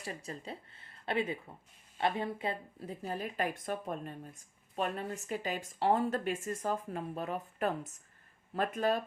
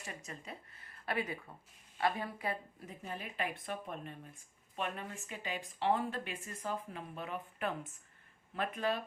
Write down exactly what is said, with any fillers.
Step चलते हैं। अभी देखो, अभी हम क्या देखने वाले, टाइप्स ऑफ पॉलिनोमियल्स। पॉलिनोमियल्स के types on the basis of number of terms, मतलब